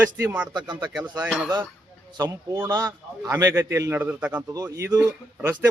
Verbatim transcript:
ಜಾಸ್ತಿ ಮಾಡ್ತಕ್ಕಂಥ ಕೆಲಸ ಏನದ ಸಂಪೂರ್ಣ ಆಮೆಗತಿಯಲ್ಲಿ ನಡೆದಿರ್ತಕ್ಕಂಥದ್ದು. ಇದು ರಸ್ತೆ